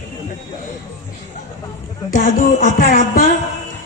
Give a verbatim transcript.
দাদু আপনার আব্বা